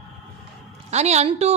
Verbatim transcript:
అని అంటూ